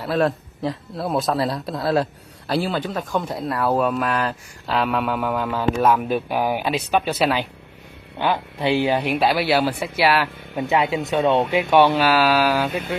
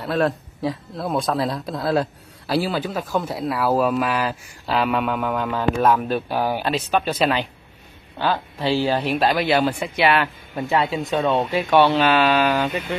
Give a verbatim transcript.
nó lên nha, nó màu xanh này nè, cái nó lên. À, nhưng mà chúng ta không thể nào mà à, mà, mà mà mà làm được uh, anti-stop cho xe này. Đó, thì uh, hiện tại bây giờ mình sẽ tra mình tra trên sơ đồ cái con uh, cái, cái